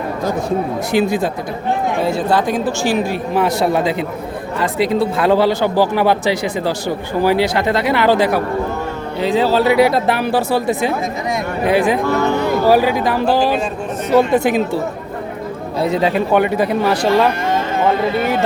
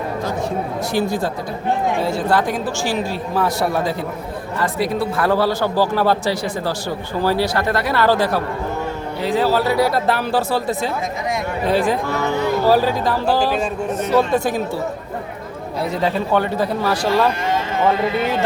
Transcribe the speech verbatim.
সিন্দ্রি জাতিটা, এই যে জাতে কিন্তু সিন্দ্রি, মাশাআল্লাহ। দেখেন আজকে কিন্তু ভালো ভালো সব বকনা বাচ্চা এসেছে দর্শক, সময় নিয়ে সাথে থাকেন, আরও দেখাবো। এই যে অলরেডি এটা দাম দর চলতেছে, এই যে অলরেডি দাম দর চলতেছে কিন্তু, এই যে দেখেন কোয়ালিটি দেখেন মাশাআল্লাহ অলরেডি